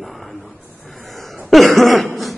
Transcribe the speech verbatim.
No, no.